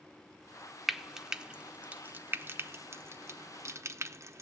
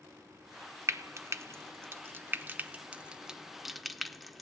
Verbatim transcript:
(no speech)